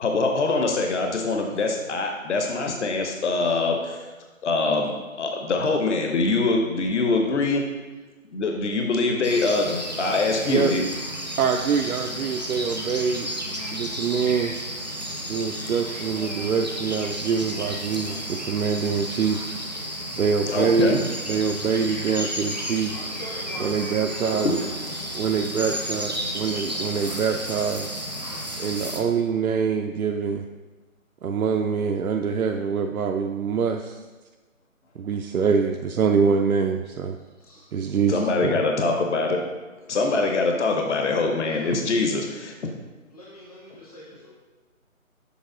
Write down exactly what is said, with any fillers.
Ho ho hold on a second, I just wanna that's I that's my stance, uh, um, uh, the Hope Man, do you do you agree? Do do you believe they, uh I ask you, Yep, do I agree. I agree if they obey the commands, the instruction, the direction that was given by Jesus, the commander in chief. They obey. okay. They obey you down to the T. When they baptize, when they baptize, when they when they baptize in the only name given among men under heaven, whereby we must be saved. It's only one name, so it's Jesus. Somebody gotta talk about it. Somebody gotta talk about it, Hope Man. It's Jesus.